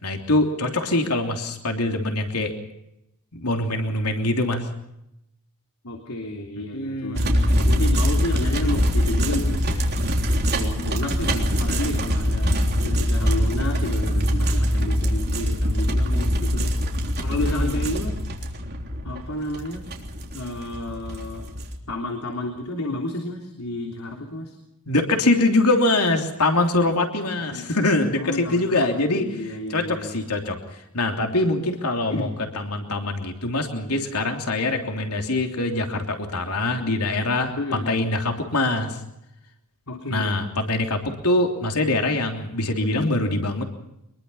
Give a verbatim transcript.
Nah itu cocok sih kalau Mas Fadil demen yang kayak monumen-monumen gitu Mas. Oke, iya. Hmm. Ini tahu sih nanya mau gitu juga. Kalau Monas itu kemarin nih kalau ada sejarah Monas itu macam-macam gitu. Kalau misalnya kayak itu apa namanya uh, taman-taman itu ada yang bagus ya sih Mas di Jakarta tuh Mas? Deket situ juga Mas, Taman Suropati Mas. Deket situ juga, jadi cocok sih cocok. Nah tapi mungkin kalau mau ke taman-taman gitu Mas, mungkin sekarang saya rekomendasi ke Jakarta Utara di daerah Pantai Indah Kapuk Mas. Nah Pantai Indah Kapuk tuh maksudnya daerah yang bisa dibilang baru dibangun